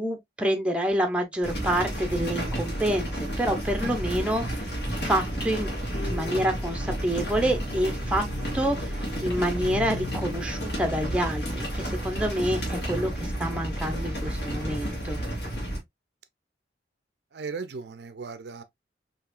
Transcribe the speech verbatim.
tu prenderai la maggior parte delle incombenze, però perlomeno fatto in in maniera consapevole e fatto in maniera riconosciuta dagli altri, che secondo me è quello che sta mancando in questo momento. Hai ragione, guarda.